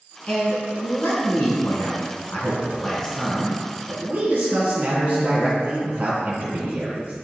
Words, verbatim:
And let me point out, I hope last time, that we discuss matters directly without intermediaries.